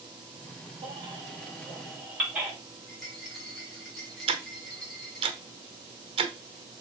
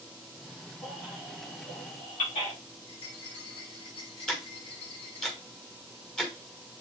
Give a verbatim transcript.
(no speech)